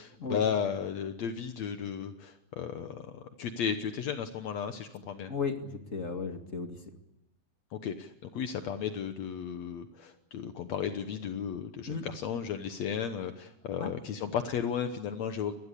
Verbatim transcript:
Oui. bah, heu, de vie de de, heu, tu étais tu étais jeune à ce moment-là, hein, si je comprends bien? Oui, j'étais, heu, ouais, j'étais au lycée. OK, donc oui, ça permet de de de comparer deux vies de, heu, de jeunes Mmh. garçons, jeunes lycéens, heu Ouais. heu, qui sont pas très loin finalement géo